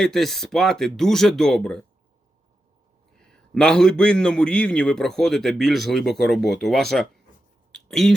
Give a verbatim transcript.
Намагаєтесь спати дуже добре. На глибинному рівні ви проходите більш глибоку роботу. Ваша інша